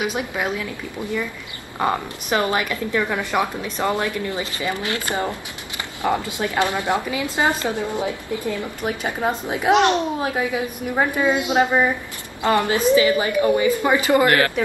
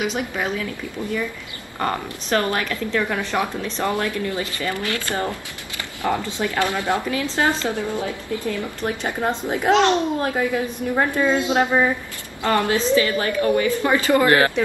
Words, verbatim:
There's like barely any people here. Um, so like I think they were kind of shocked when they saw like a new like family. So um, just like out on our balcony and stuff. So they were like, they came up to like check on us, like, oh, like are you guys new renters, whatever. Um, they stayed like away from our door. Yeah.